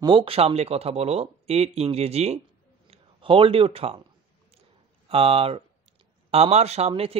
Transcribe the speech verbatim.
মুখ সামলে কথা বলো এর ইংরেজি হোল্ড ইউর টাং। আর আমার সামনে থেকে